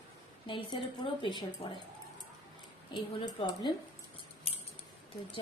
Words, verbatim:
নেইলসের উপরেও প্রেশার পড়ে, এই হলো প্রবলেম। তো